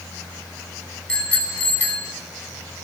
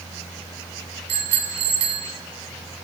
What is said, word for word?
(no speech)